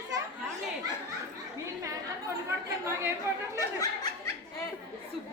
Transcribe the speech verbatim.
మీరు మ్యాటర్ కొనుక్కోవడం మాకేం కొట్టట్లేదు.